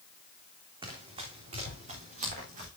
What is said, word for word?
(no speech)